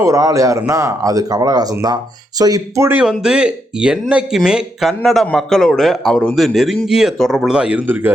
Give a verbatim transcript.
ஒரு ஆள் யாருன்னா அது கமலஹாசன் தான். ஸோ இப்படி வந்து என்னைக்குமே கன்னட மக்களோடு அவர் வந்து நெருங்கிய தொடர்பில் தான் இருந்திருக்காரு.